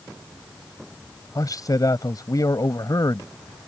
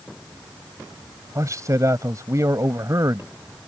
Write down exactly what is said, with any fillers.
"Hush!" said Athos, "we are overheard."